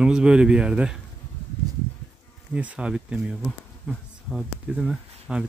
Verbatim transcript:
Böyle bir yerde. Niye sabitlemiyor bu? Heh, sabitledi mi? Sabit.